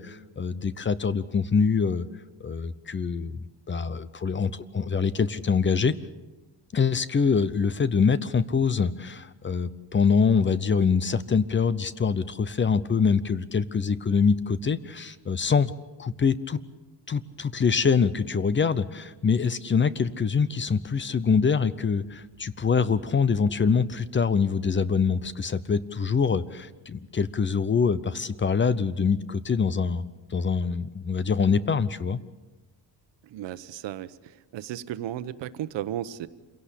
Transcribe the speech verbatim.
heu, des créateurs de contenu, heu heu, que, bah, pour les entre envers lesquels tu t'es engagé. Est-ce que, heu, le fait de mettre en pause, heu, pendant, on va dire, une certaine période, histoire de te refaire un peu même que quelques économies de côté, heu, sans couper toutes toutes toutes les chaînes que tu regardes, mais est-ce qu'il y en a quelques-unes qui sont plus secondaires et que tu pourrais reprendre éventuellement plus tard au niveau des abonnements? Parce que ça peut être toujours, heu, q quelques euros, heu, par-ci par-là de de mis de côté dans un dans un, on va dire, en épargne, tu vois? Bah, c'est ça, ouais, c bah, c'est ce que je me rendais pas compte avant, c'est